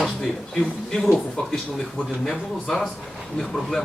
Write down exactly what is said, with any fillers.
Пів, півроку фактично у них води не було, зараз у них проблема.